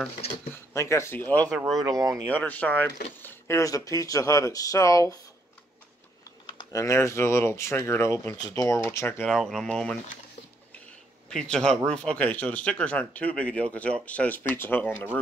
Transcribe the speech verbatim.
I think that's the other road along the other side. Here's the Pizza Hut itself. And there's the little trigger that opens the door. We'll check that out in a moment. Pizza Hut roof. Okay, so the stickers aren't too big a deal because it says Pizza Hut on the roof.